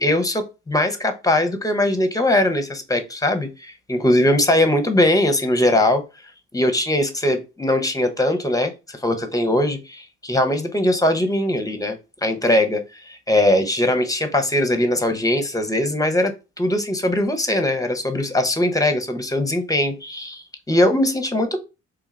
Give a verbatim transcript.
eu sou mais capaz do que eu imaginei que eu era nesse aspecto, sabe? Inclusive, eu me saía muito bem, assim, no geral. E eu tinha isso que você não tinha tanto, né? Que você falou que você tem hoje, que realmente dependia só de mim ali, né? A entrega. É, a gente geralmente tinha parceiros ali nas audiências, às vezes, mas era tudo, assim, sobre você, né? Era sobre a sua entrega, sobre o seu desempenho. E eu me senti muito